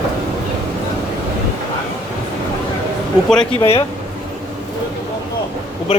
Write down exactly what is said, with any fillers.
উপরে কি ভাইয়া? উপরে